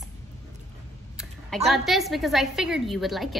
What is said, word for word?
I got um, this because I figured you would like it.